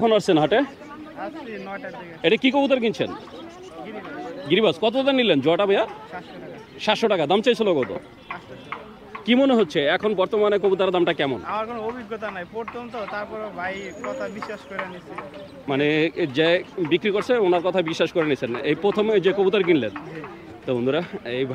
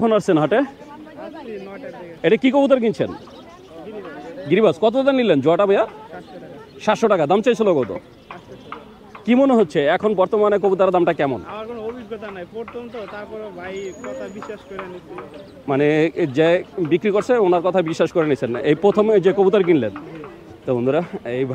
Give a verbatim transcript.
কখন আসছেন হাটে? এটা কি কবুতর কিনছেন? গিরিবাস। কত দাম নিলেন জোড়াটা ভাইয়া? সাতশো টাকা। দাম চাইছিল কত? কি মনে হচ্ছে এখন বর্তমানে কবুতরের দামটা কেমন? মানে যে বিক্রি করছে ওনার কথা বিশ্বাস করে নিচ্ছেন, এই প্রথমে যে কবুতর কিনলেন। তো বন্ধুরা এই